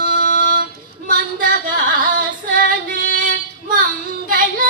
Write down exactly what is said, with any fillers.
மந்தகாசனே மங்கள